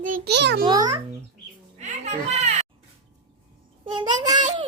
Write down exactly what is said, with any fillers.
দেখি আম্মু